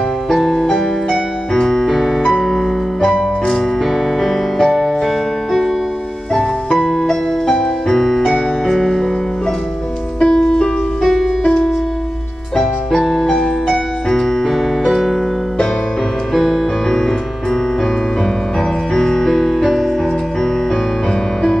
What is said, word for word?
(no speech)